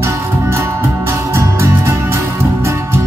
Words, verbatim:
(no speech)